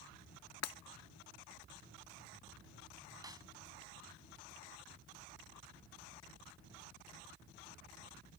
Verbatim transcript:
(no speech)